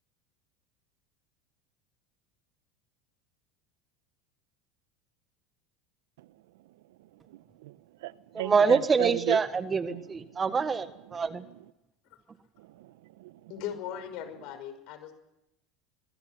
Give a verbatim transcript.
Good morning, Tanisha. I give it to you. Oh, go ahead, Rhonda. Good morning, everybody. I just